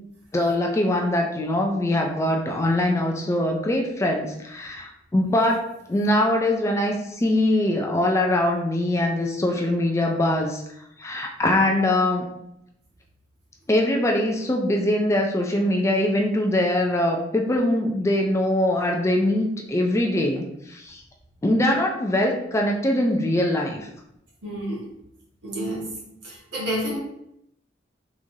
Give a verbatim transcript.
The lucky one that you know we have got online also a great friends. But nowadays when I see all around me and this social media buzz, and um, everybody is so busy in their social media, even to their uh, people whom they know or they meet every day, they are not well connected in real life. Hmm. Yes. The definition